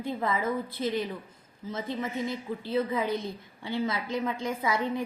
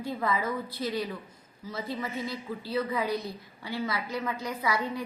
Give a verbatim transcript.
થી વાળો ઉછેરેલો, મથી મથીને કુટીઓ ગાળેલી અને માટલે માટલે સારીને